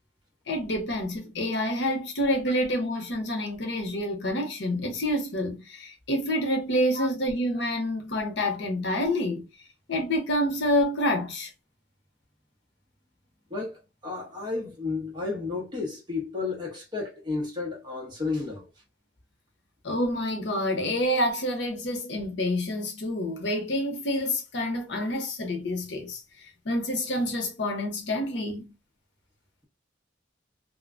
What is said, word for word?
It depends. If A I helps to regulate emotions and encourage real connection, it's useful. If it replaces the human contact entirely, it becomes a crutch. Like I I've I've noticed people expect instant answering now. Oh my god, A I accelerates this impatience too. Waiting feels kind of unnecessary these days. When systems respond instantly,